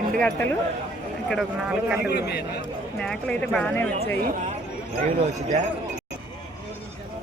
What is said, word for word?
రెండు గట్టలు, ఇక్కడ ఒక నాలుగు గట్టలు. మేకలు అయితే బాగానే వచ్చాయి.